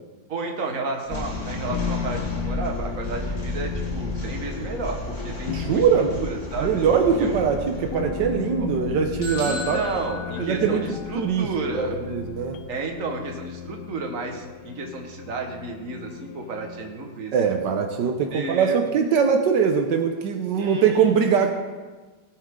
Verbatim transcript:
Ou então, em relação a, em relação a parar de namorar, a qualidade de vida é tipo cem vezes melhor, porque tem Jura? estrutura, sabe? Melhor do que Paraty, porque Paraty é lindo, eu já estive lá e tal. Não, em já questão de estrutura. Mesmo, né? É, então, em questão de estrutura, mas em questão de cidade, beleza, assim, pô, Paraty é mil vezes. É, Paraty não tem comparação, porque tem a natureza, não tem, muito que, não tem como brigar